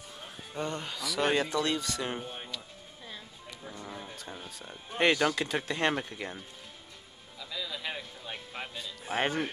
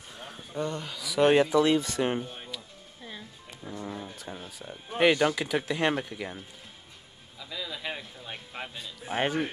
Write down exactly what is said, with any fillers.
Uh, so you have to leave soon. Yeah. Oh, it's kind of sad. Hey, Duncan took the hammock again. I've been in the hammock for like five minutes. I haven't.